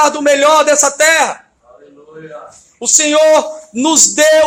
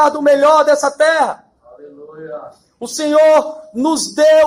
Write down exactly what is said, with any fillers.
do melhor dessa terra. Aleluia. O Senhor nos deu